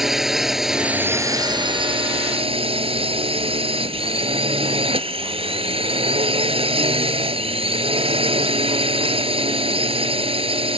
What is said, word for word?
(no speech)